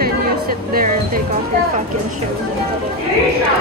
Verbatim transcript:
And you sit there and take off your fucking shoes and put it